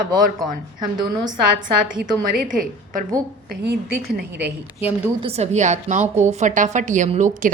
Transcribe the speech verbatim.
अब और कौन, हम दोनों साथ साथ ही तो मरे थे, पर वो कहीं दिख नहीं रही। यमदूत सभी आत्माओं को फटाफट यमलोक के